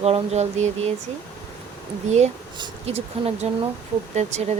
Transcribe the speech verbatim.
গরম জল দিয়ে দিয়েছি, দিয়ে কিছুক্ষণের জন্য ফুটতে ছেড়ে